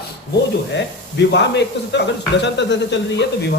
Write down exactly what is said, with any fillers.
वो जो है विवाह में एक तो अगर दशांतर दशा चल रही है तो विवाह